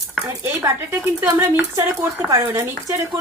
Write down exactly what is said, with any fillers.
আর এই বাটারটা কিন্তু আমরা মিক্সচারে করতে পারবো না, মিক্সচারে